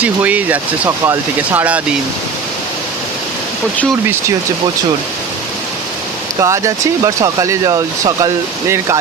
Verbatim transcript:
বৃষ্টি হয়েই যাচ্ছে সকাল থেকে সারা দিন, প্রচুর বৃষ্টি হচ্ছে, প্রচুর কাজ আছে। এবার সকালে সকালের কাজ